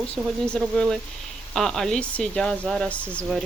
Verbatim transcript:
Сьогодні зробили, а Алісі я зараз зварю